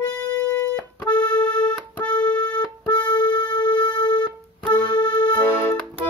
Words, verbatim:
(no speech)